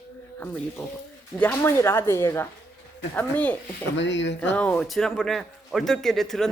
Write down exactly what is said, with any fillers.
할머니 보고 이제 할머니라 하대 얘가. 할머니. 할머니 그랬어? 어 지난번에 얼떨결에 들었.